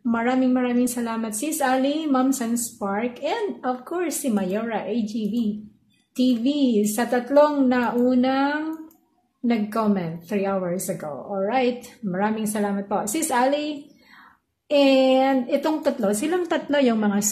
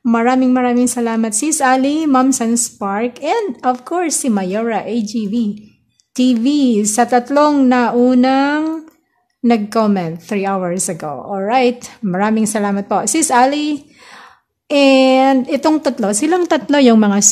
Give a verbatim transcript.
Maraming maraming salamat Sis Ali, Ma'am Sunspark, and of course si Mayora A G V T V sa tatlong naunang nag-comment three hours ago. Alright, maraming salamat po Sis Ali. And itong tatlo, silang tatlo yung mga